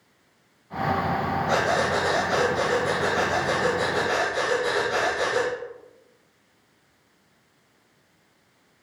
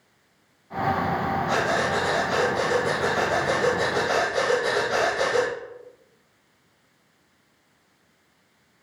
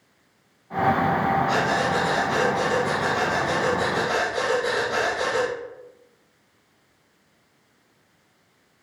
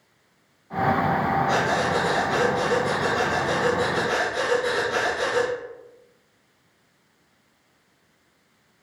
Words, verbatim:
(no speech)